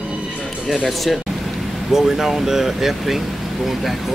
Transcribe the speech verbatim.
Yeah, that's it. Well, we're now on the airplane going back home.